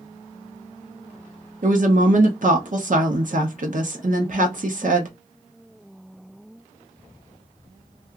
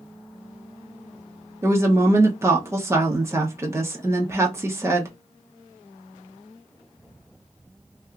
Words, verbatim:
There was a moment of thoughtful silence after this, and then Patsy said,